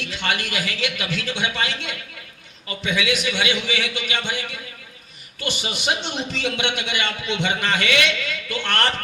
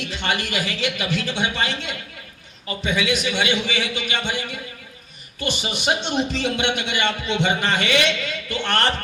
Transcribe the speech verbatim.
खाली रहेंगे तभी न भर पाएंगे, और पहले से भरे हुए हैं तो क्या भरेंगे। तो सत्संग रूपी अमृत अगर आपको भरना है तो आप